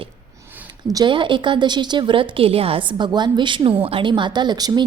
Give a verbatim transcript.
जया एकादशीचे व्रत केल्यास भगवान विष्णू आणि माता लक्ष्मी